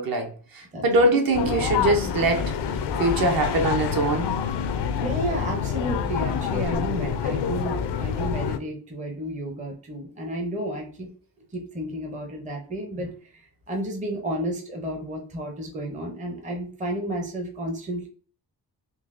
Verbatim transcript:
like. But That's don't you think you should just let future happen on its own? yeah, absolutely. Actually, I do med- I do I do meditate too. I do yoga too, and I know I keep keep thinking about it that way. But I'm just being honest about what thought is going on, and I'm finding myself constantly